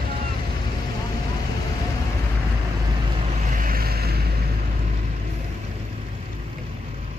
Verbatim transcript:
(no speech)